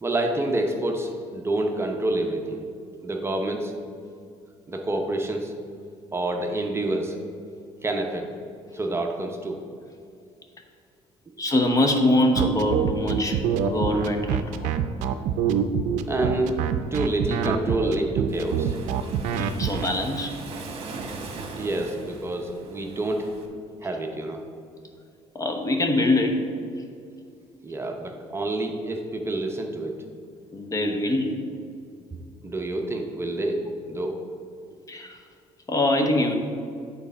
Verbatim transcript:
Well, I think the experts don't control everything. The governments, the corporations, or the individuals can affect through the outcomes too. So the must wants about too much government control. And too little control lead to chaos. So balance. Yes, because we don't have it, you know. Uh, we can build it. Yeah, but only if people listen to it. They will. Do you think will they? Though Uh, I think you